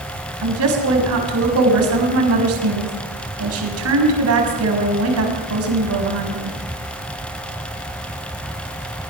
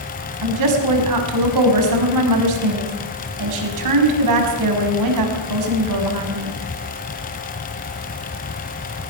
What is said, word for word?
I just went up to look over some of my mother's things, and she turned to the back stairway and went up, closing the door behind her.